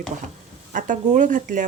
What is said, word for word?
पहा आता गूळ घातल्या